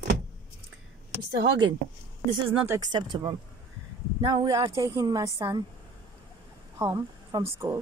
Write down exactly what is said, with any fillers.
Mister Hogan, this is not acceptable. Now we are taking my son home from school.